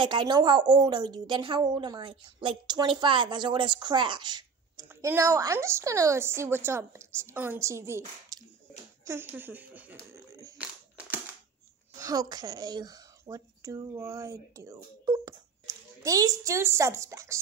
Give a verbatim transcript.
Like, I know how old are you. Then how old am I? Like, twenty-five, as old as Crash. You know, I'm just gonna see what's up on T V. Okay, what do I do? Boop. These two suspects.